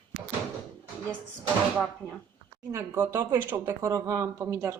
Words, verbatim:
Jest sporo wapnia. Winek gotowy, jeszcze udekorowałam pomidor,